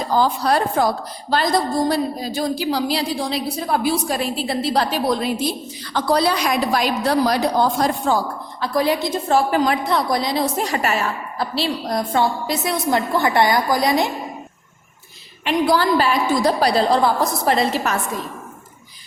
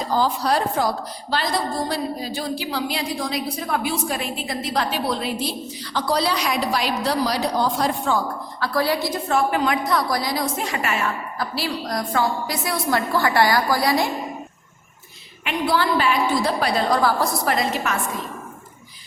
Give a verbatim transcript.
Of her frock while the woman, जो उनकी मम्मियाँ थी दोनों एक दूसरे को अब्यूज़ कर रही थी, गंदी बातें बोल रही थी. अकोलिया had wiped the mud of her frock. अकोलिया की जो फ्रॉक पे मड था अकोलिया ने उसे हटाया, अपनी फ्रॉक पे से उस मड को हटाया अकोलिया ने. And gone back to the पडल, और वापस उस पडल के पास गई.